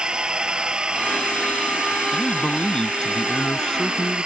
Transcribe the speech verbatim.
They believed to be under certain